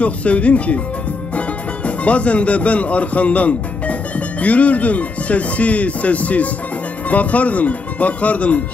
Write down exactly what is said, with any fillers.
Çok sevdim ki bazen de ben arkandan yürürdüm sessiz sessiz, bakardım bakardım